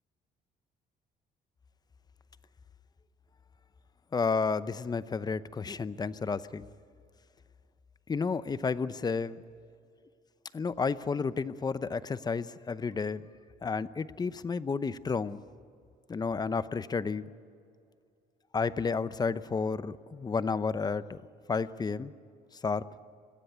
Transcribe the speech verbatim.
Uh, this is my favorite question. Thanks for asking. You know, if I would say, you know, I follow routine for the exercise every day, and it keeps my body strong. You know, and after study, I play outside for one hour at five p m sharp,